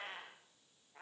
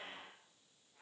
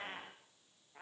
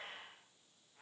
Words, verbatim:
(no speech)